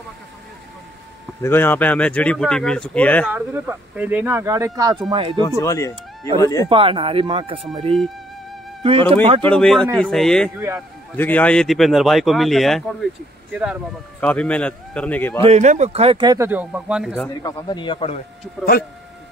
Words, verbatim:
देखो यहाँ पे हमें जड़ी बूटी मिल चुकी है। पहले ना गाड़े का चुमा है जो वाली है, ये वाली है ऊपर नारी माँ कसम री कड़वे अतीस है ये, जो कि यहाँ ये दीपेंद्र भाई को मिली है काफी मेहनत करने के बाद। कहता भगवान